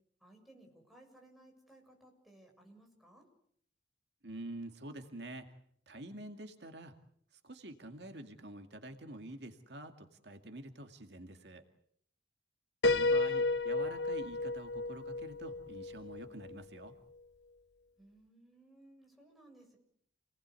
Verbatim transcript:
相手に誤解されない伝え方ってありますか？うーん、そうですね。対面でしたら、少し考える時間をいただいてもいいですかと伝えてみると自然です。その場合、柔らかい言い方を心がけると印象も良くなりますよ。うーん、そうなんです